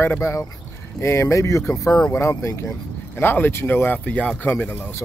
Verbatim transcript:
right about, and maybe you'll confirm what I'm thinking, and I'll let you know after y'all comment below. So